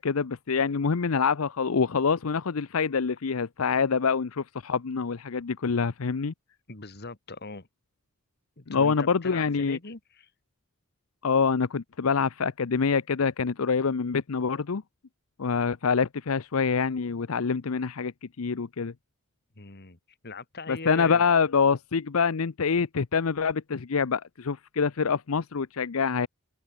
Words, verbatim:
كده بس، يعني المهم نلعبها خل- وخلاص، وناخد الفايدة اللي فيها السعادة بقى، ونشوف صحابنا والحاجات دي كلها، فاهمني؟ بالظبط اه. طب هو انا انت برضو بتلعب في يعني، نادي؟ اه انا كنت بلعب في أكاديمية كده كانت قريبة من بيتنا برضو، و- فلعبت فيها شوية يعني، واتعلمت منها حاجات كتير وكده. مم. لعبت بس انا اي. بقى بوصيك بقى ان انت ايه، تهتم بقى بالتشجيع بقى، تشوف كده فرقة في مصر وتشجعها.